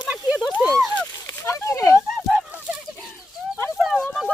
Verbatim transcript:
মাকিয়ে দছে